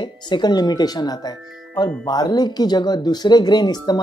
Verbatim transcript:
Second limitation आता है। और बार्लिक की जगह दूसरे ग्रेन इस्तेमाल